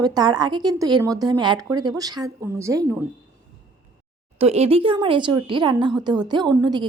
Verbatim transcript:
তবে তার আগে কিন্তু এর মধ্যে আমি অ্যাড করে দেব স্বাদ অনুযায়ী নুন। তো এদিকে আমার এঁচোড়টি রান্না হতে হতে অন্যদিকে